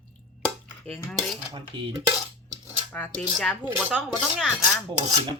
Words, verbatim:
เองทั้งเล็กปลาตีนปลาตีนจานผู้บ่ต้องบ่ต้องยากอ่ะผู้กินน้ำ